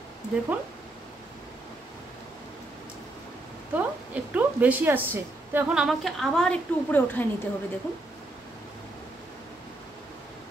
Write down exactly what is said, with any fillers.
দেখুন তো একটু বেশি আসছে, তো এখন আমাকে আবার একটু উপরে ওঠায় নিতে হবে। দেখুন